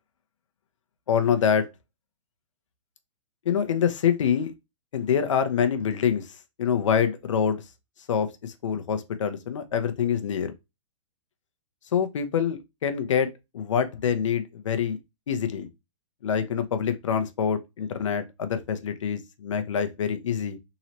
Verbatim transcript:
All know that, you know, in the city, there are many buildings, you know, wide roads, shops, school, hospitals, you know, everything is near. So people can get what they need very easily, like, you know, public transport, internet, other facilities make life very easy.